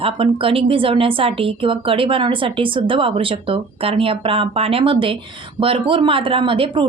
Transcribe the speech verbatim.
आपण कणिक भिजवण्यासाठी किंवा कढी बनवण्यासाठी सुद्धा वापरू शकतो, कारण या प्रा पाण्यामध्ये भरपूर मात्रामध्ये प्रोटीन